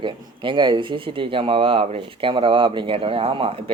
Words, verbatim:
எங்கே இது சிசிடிவி கேமராவா அப்படி கேமராவா அப்படின்னு கேட்டோடனே ஆமாம் இப்போ